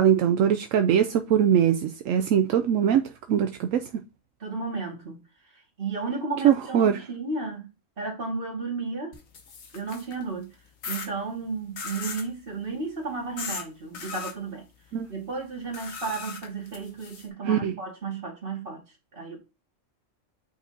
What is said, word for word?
Então, dor de cabeça por meses. É assim, todo momento fica com dor de cabeça? Todo momento. E o único momento que, que eu não tinha era quando eu dormia, eu não tinha dor. Então, no início, no início eu tomava remédio e tava tudo bem. Hum. Depois os remédios paravam de fazer efeito e eu tinha que tomar mais forte, mais forte, mais forte. Aí eu